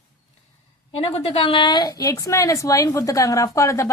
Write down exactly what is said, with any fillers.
என்ன கொடுத்துருக்காங்க? X minus ஒய்ன்னு கொடுத்துருக்காங்க. ரஃப் காலத்தை